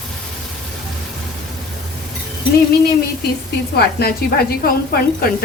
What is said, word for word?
नेहमी नेहमी तीच तीच वाटणाची भाजी खाऊन पण कंटाळा